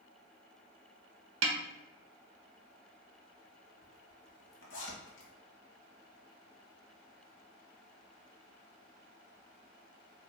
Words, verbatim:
(no speech)